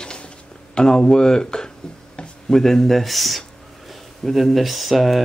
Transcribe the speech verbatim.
and I'll work within this within this uh,